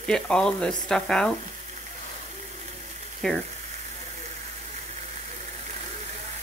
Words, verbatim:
get all this stuff out. Here.